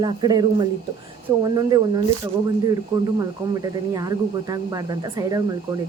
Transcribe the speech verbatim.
ಆ ಕಡೆ ರೂಮಲ್ಲಿತ್ತು. ಸೊ ಒಂದೊಂದೇ ಒಂದೊಂದೇ ತೊಗೊಬಂದು ಹಿಡ್ಕೊಂಡು ಮಲ್ಕೊಂಡ್ಬಿಟ್ಟಿದ್ದೀನಿ, ಯಾರಿಗೂ ಗೊತ್ತಾಗಬಾರ್ದಂತ ಸೈಡಲ್ಲಿ ಮಲ್ಕೊಂಡಿದ್ದೆ.